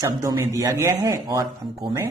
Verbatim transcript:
शब्दों में दिया गया है और अंकों में